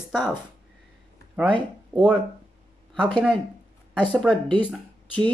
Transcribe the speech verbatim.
stuff, right? Or how can I I separate this cheese